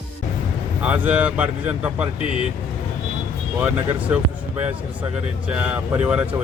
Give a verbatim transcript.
आज भारतीय जनता पार्टी व नगरसेवक सुशीलभाई क्षीरसागर यांच्या परिवाराच्या